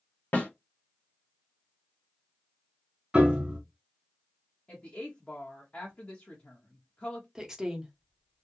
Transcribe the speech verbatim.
At the eighth bar, after this return, color sixteen.